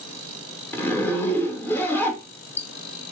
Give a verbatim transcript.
(no speech)